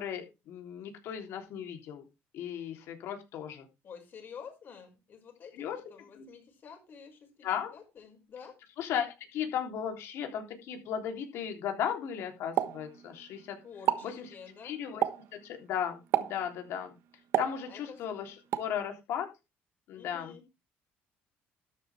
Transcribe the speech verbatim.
Ре никто из нас не видел, и свекровь тоже. Ой, серьезно? Из вот этих вот, Серьезно там, говорю. восьмидесятые, Да. шестидесятые, да? Слушай, они такие там вообще, там такие плодовитые года были, оказывается. шестьдесят восемьдесят Творческие, да? четыре восемьдесят ше Да, да-да-да. Там уже Это с чувствовалось, что скоро распад. Да. Мгм.